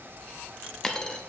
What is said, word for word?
(no speech)